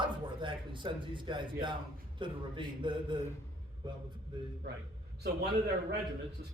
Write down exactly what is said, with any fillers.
Wadsworth actually sends these guys yeah. down to the ravine. The the well the, the right. So one of their regiments is